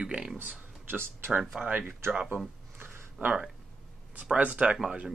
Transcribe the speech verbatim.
games. Just turn five, you drop them. Alright. Surprise attack Majin.